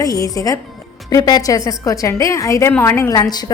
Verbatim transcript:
ఈజీగా ప్రిపేర్ చేసేసుకోవచ్చండి. ఇదే morning lunch